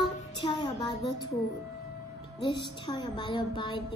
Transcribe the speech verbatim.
Tell you about the tool. This tell you about the Bible.